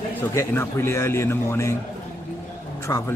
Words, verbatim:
So getting up really early in the morning, traveling.